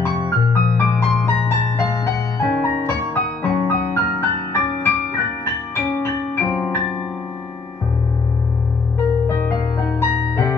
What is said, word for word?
(no speech)